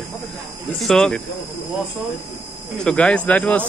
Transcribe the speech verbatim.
So, so guys, that was